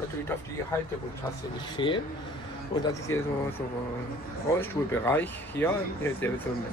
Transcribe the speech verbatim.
Natürlich darf die Halterungstaste nicht fehlen. Und das ist hier so, so ein Rollstuhlbereich hier, der so